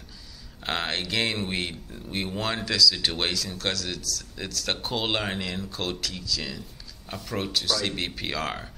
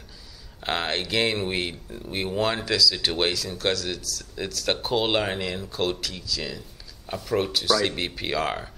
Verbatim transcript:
Uh, again, we we want the situation because it's it's the co-learning, co-teaching approach to right. C B P R.